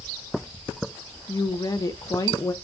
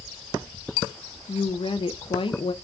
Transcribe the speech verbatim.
You read it quite well.